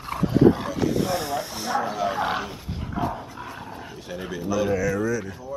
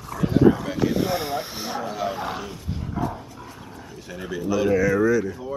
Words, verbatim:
They said they been loaded. Ready.